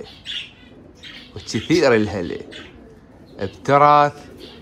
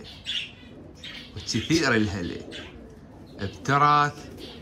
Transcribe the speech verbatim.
وكثير الهلا بتراث